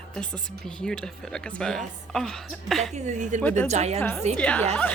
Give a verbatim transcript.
This is beautiful. Look as well. Yes. Oh, that is a little with the giant zip. Yeah. Yes.